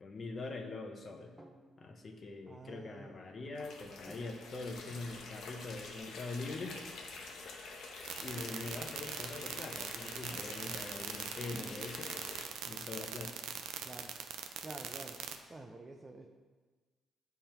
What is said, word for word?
con mil dólares lo hago de sobre. Así que ah. creo que agarraría, te pagaría todo lo que tengo en el carrito de Mercado Libre y me, me va a hacer un poco de plata. Así que seguramente haga alguna pena de eso, me sobra plata. Claro, claro, claro. Bueno, porque eso es